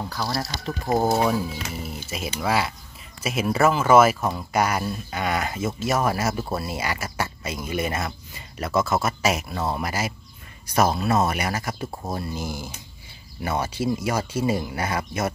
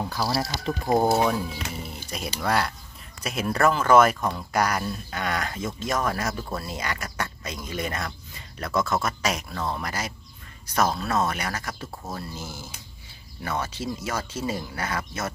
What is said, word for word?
ของเขานะครับทุกคนนี่จะเห็นว่าจะเห็นร่องรอยของการอ่ายกยอดนะครับทุกคนนี่อาร์ตก็ตัดไปอย่างนี้เลยนะครับแล้วก็เขาก็แตกหน่อมาได้สองหน่อแล้วนะครับทุกคนนี่หน่อที่ยอดที่หนึ่งนะครับยอด